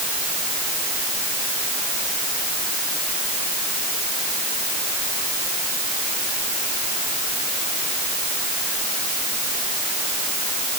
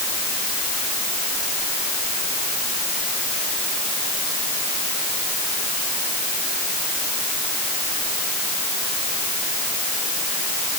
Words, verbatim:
(no speech)